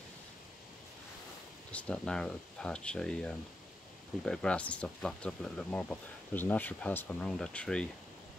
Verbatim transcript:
just that narrow patch. I um, put a bit of grass and stuff, blocked it up a little bit more, but there's a natural path going around that tree